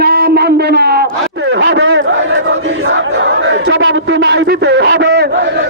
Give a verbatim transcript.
মানব না, হবে জবাব তোমায় দিতে হবে।